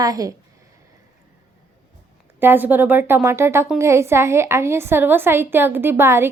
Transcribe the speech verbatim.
आहे. त्याचबरोबर टमाटर टाकून घ्यायचं आहे आणि हे सर्व साहित्य अगदी बारीक